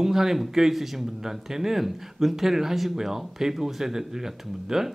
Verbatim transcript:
부동산에 묶여 있으신 분들한테는 은퇴를 하시고요. 베이비 세대들 같은 분들